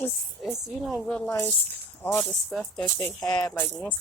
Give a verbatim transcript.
it's, it's you don't realize all the stuff that they had, like once